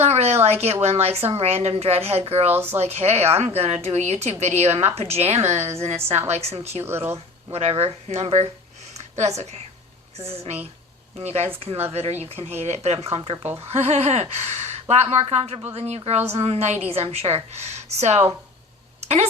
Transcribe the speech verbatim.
I don't really like it when like some random dreadhead girl's like, hey, I'm gonna do a YouTube video in my pajamas, and it's not like some cute little whatever number. But that's okay, because this is me. And you guys can love it or you can hate it, but I'm comfortable. A lot more comfortable than you girls in the nineties, I'm sure. So, and it's